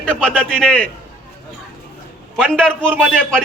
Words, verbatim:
पद्धतीने पंढरपूर मध्ये